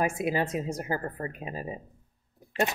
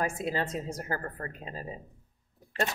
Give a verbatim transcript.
I C announcing his or her preferred candidate. That's